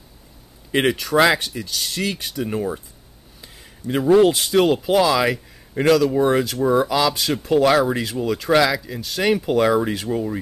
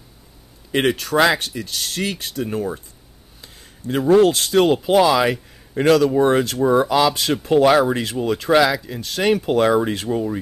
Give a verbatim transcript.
It attracts, it seeks the north. I mean, the rules still apply. In other words, where opposite polarities will attract and same polarities will repel.